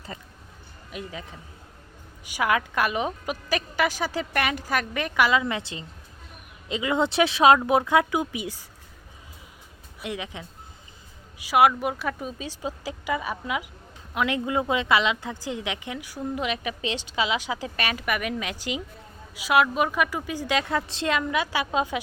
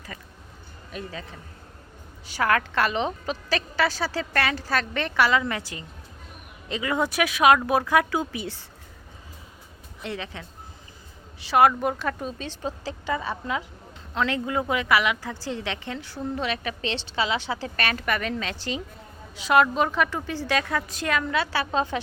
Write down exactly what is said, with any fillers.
থাক। এই দেখেন শার্ট কালো, প্রত্যেকটার সাথে প্যান্ট থাকবে কালার ম্যাচিং। এগুলো হচ্ছে শর্ট বোরখা টু পিস। এই দেখেন শর্ট বোরখা টু পিস, প্রত্যেকটার আপনার অনেকগুলো করে কালার থাকছে। এই দেখেন সুন্দর একটা পেস্ট কালার, সাথে প্যান্ট পাবেন ম্যাচিং। শর্ট বোরখা টু পিস দেখাচ্ছি আমরা তাকওয়া ফ্যাশন।